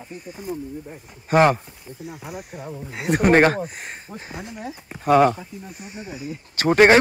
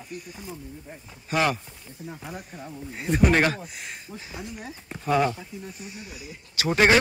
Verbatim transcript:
हाँ इतना हालत खराब हो गई। हाँ छूटेगा।